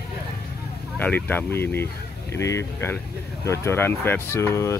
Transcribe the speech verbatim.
Kali Dami ini. Ini Jojoran versus